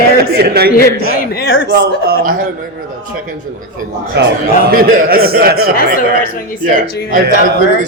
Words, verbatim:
hairs? You have nightmares? Well, um, I had a nightmare that check engine light came on. Oh, no. yeah, that's, that's, that's the worst when you start yeah, dreaming about I, I literally